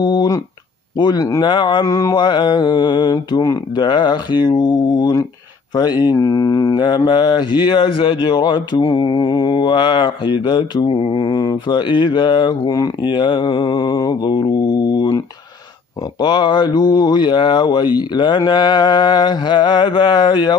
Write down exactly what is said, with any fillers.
قل نعم وأنتم داخرون فإنما هي زجرة واحدة فإذا هم ينظرون وقالوا يا ويلنا هذا يوم